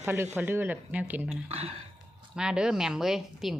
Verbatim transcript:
พอลึกพอลื่อแล้วแนวกินมานะมาเด้อแหม่มเอ้ยปิ่ง